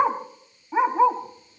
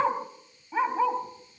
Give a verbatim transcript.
(no speech)